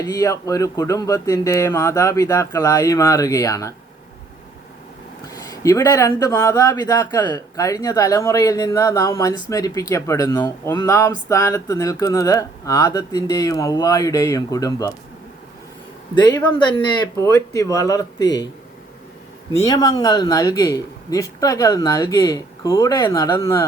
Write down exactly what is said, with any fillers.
വലിയ ഒരു കുടുംബത്തിൻ്റെ മാതാപിതാക്കളായി മാറുകയാണ്. ഇവിടെ രണ്ട് മാതാപിതാക്കൾ കഴിഞ്ഞ തലമുറയിൽ നിന്ന് നാം അനുസ്മരിപ്പിക്കപ്പെടുന്നു. ഒന്നാം സ്ഥാനത്ത് നിൽക്കുന്നത് ആദത്തിൻ്റെയും ഹവ്വായുടെയും കുടുംബം. ദൈവം തന്നെ പോറ്റി വളർത്തി, നിയമങ്ങൾ നൽകി, നിഷ്ഠകൾ നൽകി, കൂടെ നടന്ന്